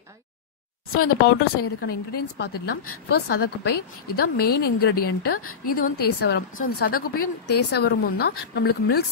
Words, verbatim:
So இந்த powder செய்யறதுக்கான ingredients பார்த்துடலாம். ஃபர்ஸ்ட் சதக்குப்பை, இதுதான் மெயின் இன்க்ரீடியன்ட்டு. இது வந்து தேசவரம். ஸோ இந்த சதக்குப்பையும் தேசவரமும் தான் நம்மளுக்கு மில்க்